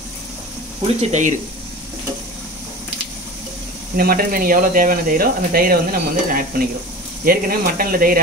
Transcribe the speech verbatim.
புளிச்ச தயிர். இந்த மட்டன் பிரியாணிக்கு எவ்வளோ தேவையான தயிரோ அந்த தயிரை வந்து நம்ம வந்து ஆட் பண்ணிக்கிறோம். ஏற்கனவே மட்டனில் தயிர்